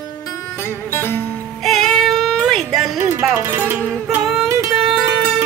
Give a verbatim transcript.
Em mới định bồng con